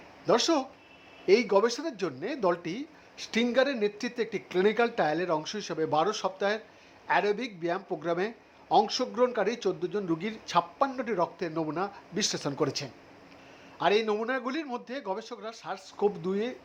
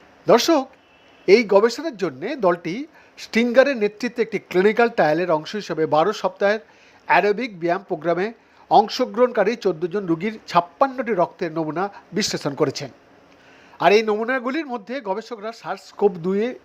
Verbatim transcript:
দর্শক, এই গবেষণার জন্য দলটি স্টিঙ্গারের নেতৃত্বে একটি ক্লিনিক্যাল ট্রায়ালের অংশ হিসেবে বারো সপ্তাহের অ্যারোবিক ব্যায়াম প্রোগ্রামে অংশগ্রহণকারী চোদ্দো জন রোগীর ছাপ্পান্নটি রক্তের নমুনা বিশ্লেষণ করেছেন। আর এই নমুনাগুলির মধ্যে গবেষকরা সার্স কোভ দুই